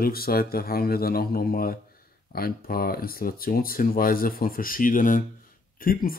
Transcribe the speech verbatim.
Rückseite haben wir dann auch nochmal ein paar Installationshinweise von verschiedenen Typen